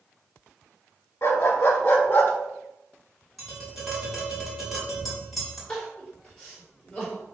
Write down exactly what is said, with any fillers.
No.